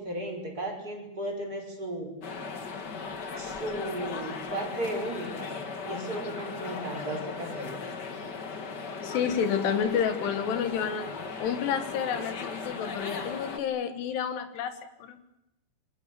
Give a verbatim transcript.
diferente, cada quien puede tener su, su parte única. Y eso es lo que me encanta de esta carrera. Sí, sí, totalmente de acuerdo. Bueno, Joana, un placer hablar contigo, pero ya tengo que ir a una clase ahora.